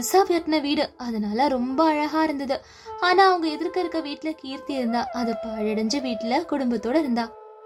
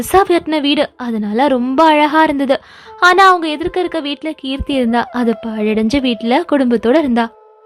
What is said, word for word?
கட்டின வீடு, அதனால ரொம்ப அழகா இருந்தது. ஆனா அவங்க எதிர்க்க இருக்க வீட்டுல கீர்த்தி இருந்தா. அது பாழடைஞ்ச வீட்டுல குடும்பத்தோட இருந்தா.